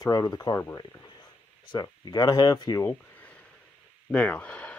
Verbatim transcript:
throat of the carburetor. So you got to have fuel. Now,